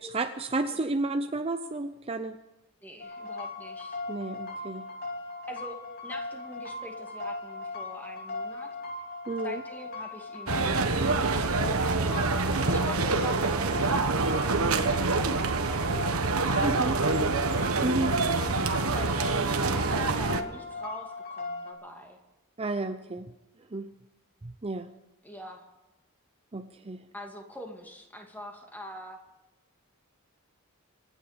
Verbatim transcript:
Schrei schreibst du ihm manchmal was, so kleine Ne, überhaupt nicht. Ne, okay. Also, nach diesem Gespräch, das wir hatten vor einem Monat, Mhm. seitdem habe ich ihm Mhm. nichts rausgekommen dabei. Ah ja, okay. Mhm. Ja. Ja. Okay. Also, komisch, einfach, äh